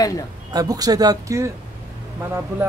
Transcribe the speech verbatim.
Bu kişideki mana bular